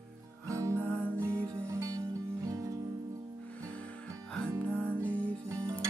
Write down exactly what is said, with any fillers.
I'm not leaving you. I'm not leaving.